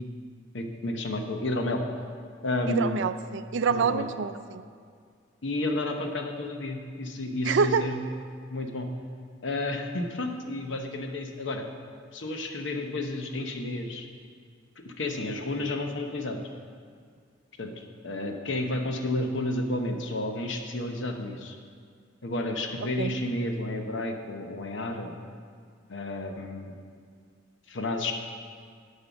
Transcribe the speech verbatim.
como é como é que se chama aquilo? Hidromel. Hum, Hidromel, sim. Hidromel é muito exatamente. bom, sim. E andar à pancada todo dia. Isso, isso ia ser muito bom. Ah, e pronto, e basicamente é isso. Agora, pessoas escreverem coisas em chinês, porque é assim, as runas já não são utilizadas. Portanto, ah, quem é que vai conseguir ler runas atualmente? Só alguém especializado nisso. Agora, escrever em Ok. chinês, ou em hebraico, ou em árabe, ah, frases.